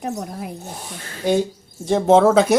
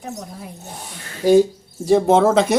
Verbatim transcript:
এই যে বড়টাকে